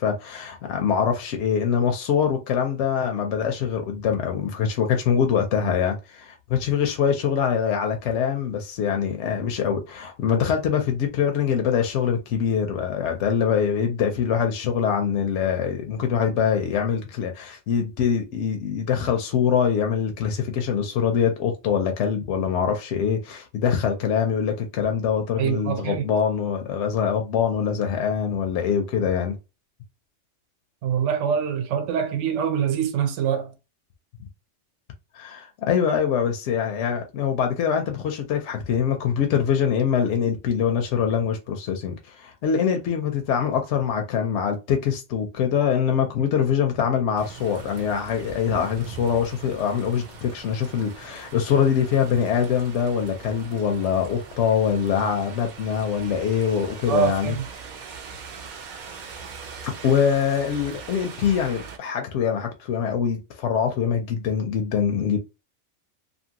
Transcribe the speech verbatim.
فما اعرفش ايه. انما الصور والكلام ده ما بدأش غير قدام قوي، ما كانش ما كانش موجود وقتها يعني. ما كانش فيه غير شويه شغل على على كلام بس يعني، آه، مش قوي. لما دخلت بقى في الديب ليرنينج اللي بدأ الشغل الكبير بقى يعني، ده اللي بقى يبدأ فيه الواحد الشغل عن ال- ممكن الواحد بقى يعمل كلا- يد- يدخل صورة، يعمل كلاسيفيكيشن للصورة ديت قطة ولا كلب ولا ما اعرفش ايه. يدخل كلام يقول لك الكلام ده ايوه راجل اه فهمت. غضبان و- غضبان ولا زهقان ولا ايه وكده يعني. طب والله حوار الحوار طلع كبير قوي ولذيذ في نفس الوقت. ايوه ايوه، بس يعني يعني وبعد كده بقى انت بتخش بتلاقي في حاجتين، يا اما كمبيوتر فيجن يا اما الان ال بي اللي هو ناتشورال لانجويج بروسيسنج. الان ال بي بتتعامل اكتر مع كان مع التكست وكده، انما الكمبيوتر فيجن بتتعامل مع الصور يعني. هي- هي- هجيب صوره واشوف، اعمل اوبجكت ديتكشن، اشوف ال- الصوره دي اللي فيها بني ادم ده ولا كلب ولا قطه ولا مبنى ولا ايه وكده اه يعني. فهمت. وال إن إل بي يعني حاجته ياما، حاجته ياما قوي، تفرعاته ياما جدا جدا جدا.